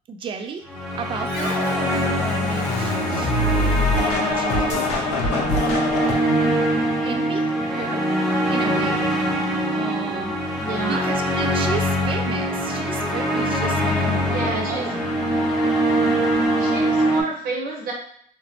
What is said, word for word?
Jelly? About what? Envy? Yeah, in a way. Um, Yeah, because when she's famous, she's famous just yeah, she's she's more famous than